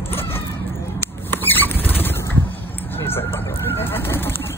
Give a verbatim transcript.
谢谢。